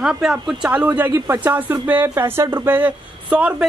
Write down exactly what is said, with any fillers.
यहाँ पे आपको चालू हो जाएगी पचास रुपए, पैंसठ रुपए, सौ रुपए